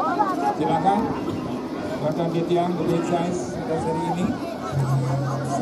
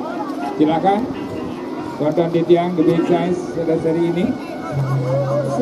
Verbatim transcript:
Silakan. Kuartal D Tiang, the big size, saudara ini.